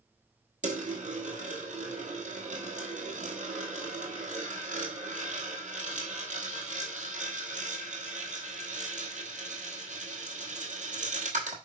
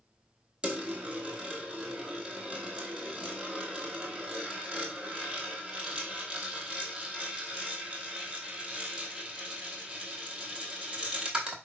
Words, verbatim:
(no speech)